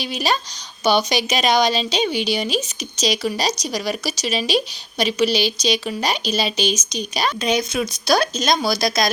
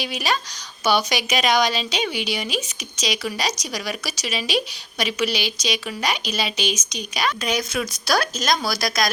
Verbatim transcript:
టీవీలో పర్ఫెక్ట్గా రావాలంటే వీడియోని స్కిప్ చేయకుండా చివరి వరకు చూడండి. మరి ఇప్పుడు లేట్ చేయకుండా ఇలా టేస్టీగా డ్రై ఫ్రూట్స్తో ఇలా మోదకాలు